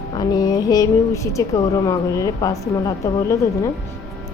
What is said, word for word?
आणि हे मी उशीचे कवर मागवलेले पाच, मला आता बोलत होते ना